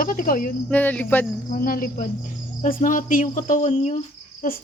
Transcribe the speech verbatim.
Dapat ikaw yun. Na nalipad. Na nalipad. Tapos nahati yung katawan niyo. Tapos